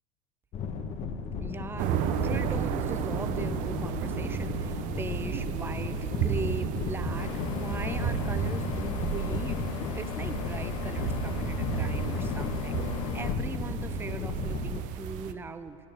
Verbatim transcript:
Yeah, neutral tones deserve their own conversation. Beige, white, grey, black. Why are colors things we need? It's like bright colors committed a crime or something. Everyone's afraid of looking too loud.